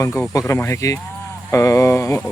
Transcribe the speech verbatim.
उपक्रम आहे की